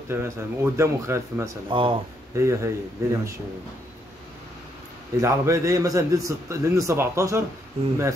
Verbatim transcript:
مثلا وقدام وخلف مثلا اه هي هي الدنيا مش العربيه دي مثلا دي لان سبعتاشر